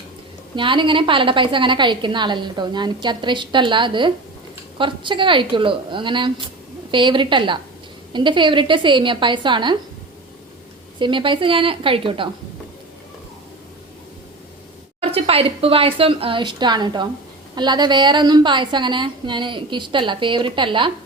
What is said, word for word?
ഞാനിങ്ങനെ പാലട പായസം അങ്ങനെ കഴിക്കുന്ന ആളല്ല കേട്ടോ. ഞാൻ എനിക്ക് അത്ര ഇഷ്ടമല്ല അത്. കുറച്ചൊക്കെ കഴിക്കുള്ളൂ, അങ്ങനെ ഫേവറേറ്റ് അല്ല. എൻ്റെ ഫേവറേറ്റ് സേമിയ പായസമാണ്. സേമിയ പായസം ഞാൻ കഴിക്കും കേട്ടോ. കുറച്ച് പരിപ്പ് പായസം ഇഷ്ടമാണ് കേട്ടോ. അല്ലാതെ വേറെ ഒന്നും പായസം അങ്ങനെ ഞാൻ എനിക്ക് ഇഷ്ടമല്ല, ഫേവറേറ്റ് അല്ല.